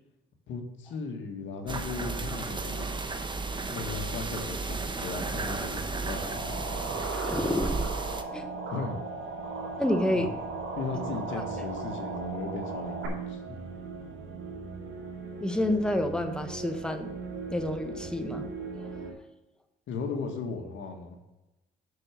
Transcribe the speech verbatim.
不至于啦，但是那你可以，比如说自己坚持的事情，可能会变超龄方式。你现在有办法示范那种语气吗？你说如果是我的话吗？